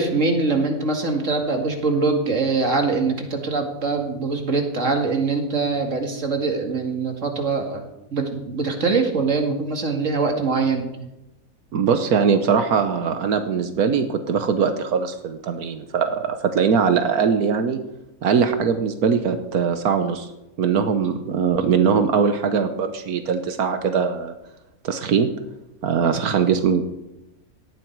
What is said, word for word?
مين لما انت مثلا بتلعب بقى بوش بول لوج، آه، على انك انت بتلعب بقى بروس بليت، على ان انت بقى لسه بادئ من فترة، بت- بتختلف ولا هي المفروض مثلا ليها وقت معين؟ بص يعني بصراحة، أنا بالنسبة لي كنت باخد وقتي خالص في التمرين، ف... فتلاقيني على الأقل يعني أقل حاجة بالنسبة لي كانت ساعة ونص منهم. آه، منهم أول حاجة بمشي تلت ساعة كده تسخين، آه، أسخن جسمي